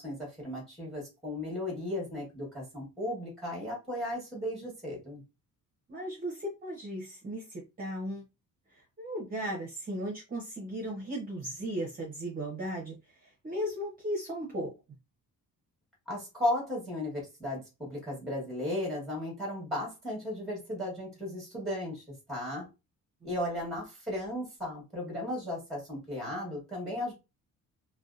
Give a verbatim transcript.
ações afirmativas com melhorias na educação pública e apoiar isso desde cedo. Mas você pode s- me citar um, um lugar assim onde conseguiram reduzir essa desigualdade, mesmo que só um pouco? As cotas em universidades públicas brasileiras aumentaram bastante a diversidade entre os estudantes, tá? E olha, na França, programas de acesso ampliado também